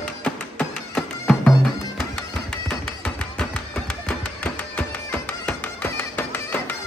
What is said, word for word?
(no speech)